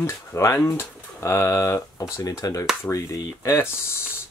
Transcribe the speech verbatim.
Land, uh, obviously Nintendo three D S,